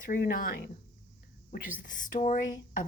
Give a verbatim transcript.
through nine, which is the story of